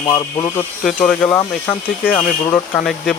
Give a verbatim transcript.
আমার ব্লুটুথে চলে গেলাম। এখান থেকে আমি ব্লুটুথ কানেক্ট দেব।